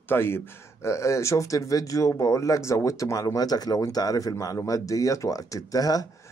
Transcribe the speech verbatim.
طيب شفت الفيديو بقول لك زودت معلوماتك لو انت عارف المعلومات ديت واكدتها.